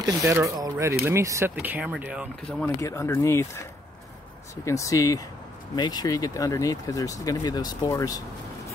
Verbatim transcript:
Been better already. Let me set the camera down because I want to get underneath so you can see. Make sure you get the underneath because there's going to be those spores.